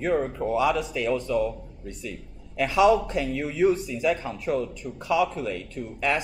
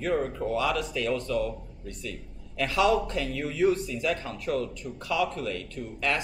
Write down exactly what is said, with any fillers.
Europe or other states also receive. And how can you use synthetic control to calculate, to estimate